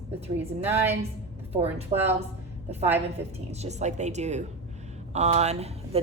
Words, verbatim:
the threes and nines, the four and twelves, the five and fifteens, just like they do on the